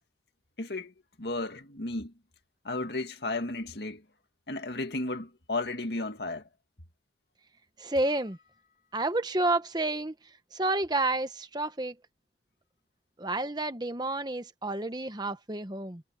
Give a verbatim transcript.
If it were me, I would reach five minutes late and everything would already be on fire. Same. I would show up saying, "Sorry guys, traffic," while the demon is already halfway home.